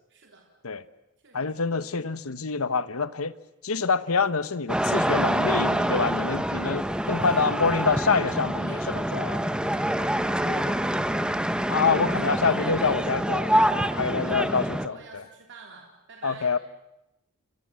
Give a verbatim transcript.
是的。对，还是真的切身实际的话，比如说培，即使他培养的是你的自学能力，对吧？可能可能更快的过滤到下一个项目是很重要的。好，我可能要下去又叫我家，还有家高中生。对 ，OK。